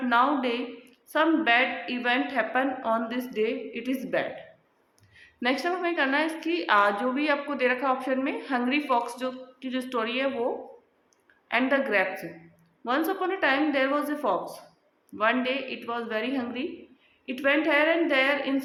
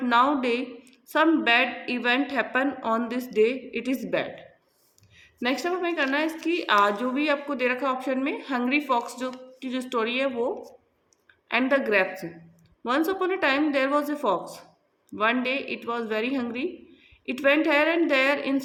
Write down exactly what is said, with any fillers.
nowadays some bad event happen on this day, it is bad. Next अब हमें करना है इसकी आ, जो भी आपको दे रखा है ऑप्शन में, हंग्री फॉक्स जो की जो स्टोरी है वो and the grapes. Once upon a time there was a fox. One day it was very hungry. It went here and there in